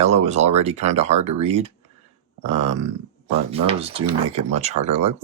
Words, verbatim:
Yellow is already kind of hard to read, um, but those do make it much harder. Like